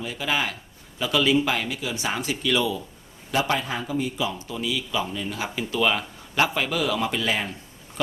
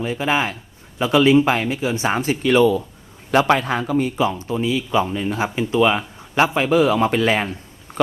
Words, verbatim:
เลยก็ได้แล้วก็ลิงก์ไปไม่เกินสามสิบกิโลแล้วปลายทางก็มีกล่องตัวนี้อีกกล่องหนึ่งนะครับเป็นตัวรับไฟเบอร์ออกมาเป็นแลน